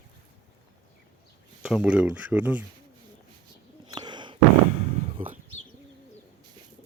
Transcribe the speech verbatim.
Tam buraya vurmuş, gördünüz mü? Bak.